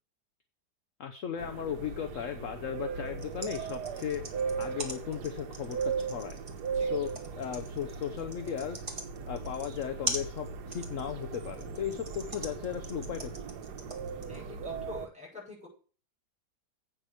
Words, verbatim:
আসলে আমার অভিজ্ঞতায় বাজার বা চায়ের দোকানেই সবচেয়ে আগে নতুন পেশার খবরটা ছড়ায়। জি। সো আ সো সোশ্যাল মিডিয়ার আ পাওয়া যায় তবে সব ঠিক নাও হতে পারে। তো এইসব তথ্য যাচাইয়ের আসলে উপায়টা কি? একই তথ্য একাধিক